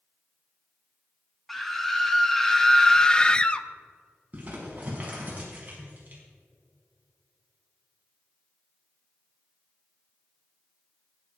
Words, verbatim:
(no speech)